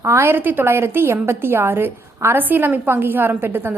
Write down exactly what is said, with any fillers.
ஆயிரத்தி தொள்ளாயிரத்தி எண்பத்தி ஆறு அரசியலமைப்பு அங்கீகாரம் பெற்று தந்த